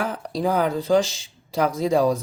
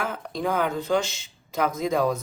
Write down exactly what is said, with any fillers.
اینا هر دوتاش تغذیه دوازده